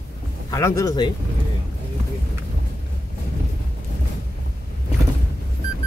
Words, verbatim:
달랑 들으세요?